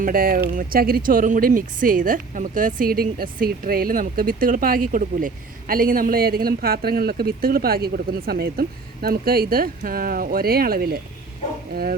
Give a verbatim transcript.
നമ്മുടെ ചകിരിച്ചോറും കൂടി മിക്സ് ചെയ്ത് നമുക്ക് സീഡിങ് സീഡ് ട്രേയിൽ നമുക്ക് വിത്തുകൾ പാകി കൊടുക്കൂലേ, അല്ലെങ്കിൽ നമ്മൾ ഏതെങ്കിലും പാത്രങ്ങളിലൊക്കെ വിത്തുകൾ പാകി കൊടുക്കുന്ന സമയത്തും നമുക്ക് ഇത് ഒരേ അളവിൽ